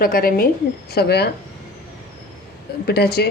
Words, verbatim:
प्रकारे मी सगळ्या पिठाचे